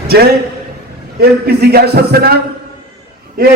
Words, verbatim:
যে LPG gas আছে না,